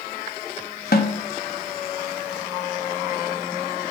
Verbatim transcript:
(no speech)